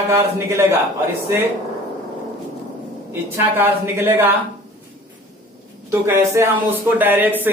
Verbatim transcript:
का अर्थ निकलेगा और इससे इच्छा का अर्थ निकलेगा, तो कैसे हम उसको डायरेक्ट से